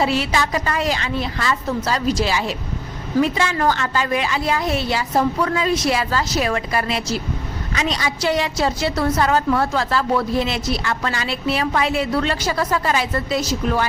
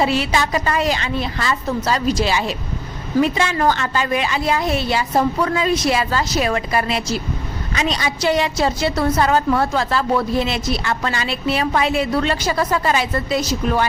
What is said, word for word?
खरी ताकद आहे आणि हाच तुमचा विजय आहे. मित्रांनो, आता वेळ आली आहे या संपूर्ण विषयाचा शेवट करण्याची आणि आजच्या या चर्चेतून सर्वात महत्त्वाचा बोध घेण्याची. आपण अनेक नियम पाहिले, दुर्लक्ष कसं करायचं ते शिकलो.